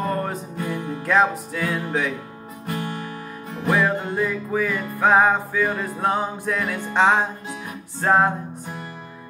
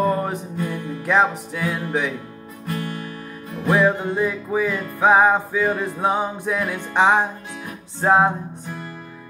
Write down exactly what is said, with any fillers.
boys and in the Galveston Bay, where the liquid fire filled his lungs and his eyes. Silence